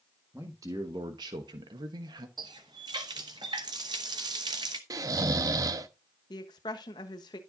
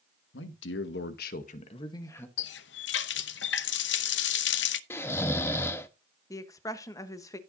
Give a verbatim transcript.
My dear Lord children, everything ha- The expression of his face